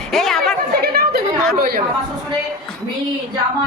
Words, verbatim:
এই আবার থেকে নাও দেখো ভালো হয়ে যাবে। আমার শ্বশুরে মি জামা